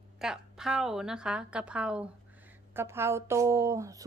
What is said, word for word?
กะเพรานะคะกะเพรากะเพราโต